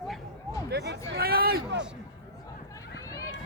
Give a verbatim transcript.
David,